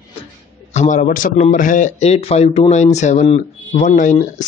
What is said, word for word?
हमारा WhatsApp number है eight five to nine seven one nine